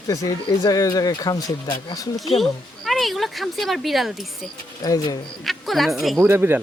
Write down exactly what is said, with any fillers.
এই জায়গায় এই জায়গায় খামচির দাগ আসলে কেন? আরে এগুলো খামচি আমার বিড়াল দিচ্ছে। এই যে আকল আছে বুড়া বিড়াল।